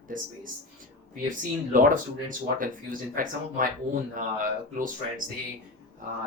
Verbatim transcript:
this space. We have seen a lot of students who are confused. In fact, some of my own uh, close friends, they uh,